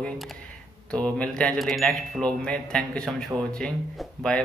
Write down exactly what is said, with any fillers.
तो मिलते हैं जल्दी नेक्स्ट व्लॉग में। Thank you so much for watching. Bye.